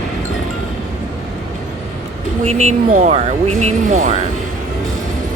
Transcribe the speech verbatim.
We need more. We need more.